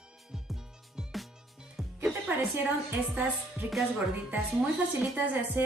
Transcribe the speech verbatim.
¿Qué te parecieron estas ricas gorditas? Muy facilitas de hacer.